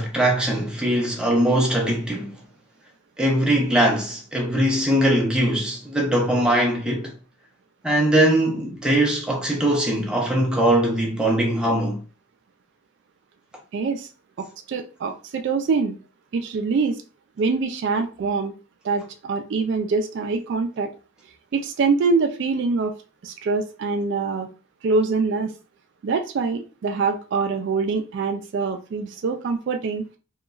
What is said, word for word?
Attraction feels almost addictive. Every glance, every single gives the dopamine hit. And then there's oxytocin, often called the bonding hormone. Yes, oxyto- oxytocin. It's released when we share warmth, touch, or even just eye contact. It strengthens the feeling of stress and uh, closeness. That's why the hug or a holding hands uh, feels so comforting.